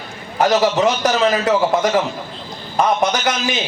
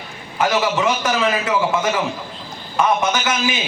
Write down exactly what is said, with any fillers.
అది ఒక బృహత్తరమైనటువంటి ఒక పథకం. ఆ పథకాన్ని